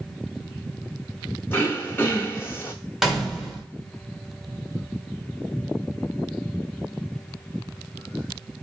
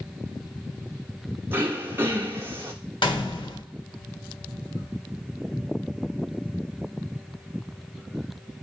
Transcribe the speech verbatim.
(no speech)